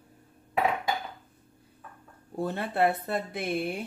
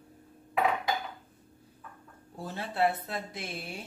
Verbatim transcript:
Una taza de